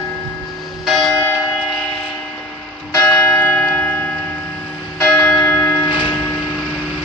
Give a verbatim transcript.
(no speech)